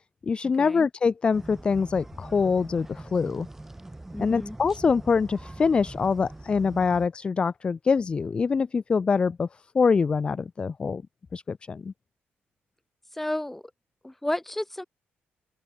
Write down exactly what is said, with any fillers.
You should Okay. never take them for things like colds or the flu. And it's Mhm. also important to finish all the antibiotics your doctor gives you, even if you feel better before you run out of the whole prescription. So, what should some